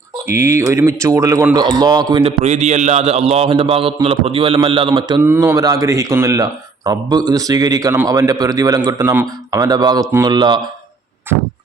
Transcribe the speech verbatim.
ഈ ഒരുമിച്ച് കൂടൽ കൊണ്ട് അള്ളാഹുവിൻ്റെ പ്രീതിയല്ലാതെ അള്ളാഹുവിൻ്റെ ഭാഗത്തു നിന്നുള്ള പ്രതിഫലമല്ലാതെ മറ്റൊന്നും അവരാഗ്രഹിക്കുന്നില്ല. റബ്ബ് ഇത് സ്വീകരിക്കണം, അവൻ്റെ പ്രതിഫലം കിട്ടണം, അവൻ്റെ ഭാഗത്തു നിന്നുള്ള